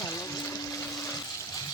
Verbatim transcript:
ভালো